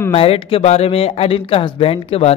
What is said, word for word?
married के बारे में एडिन का हस्बैंड के बारे